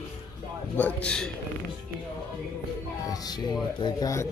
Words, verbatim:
But let's see what they got.